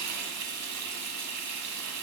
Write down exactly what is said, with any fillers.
(no speech)